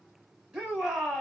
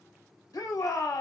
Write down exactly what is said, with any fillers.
Dua!